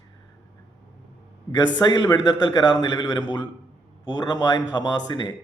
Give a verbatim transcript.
ഗസയിൽ വെടിനിർത്തൽ കരാർ നിലവിൽ വരുമ്പോൾ പൂർണ്ണമായും ഹമാസിനെ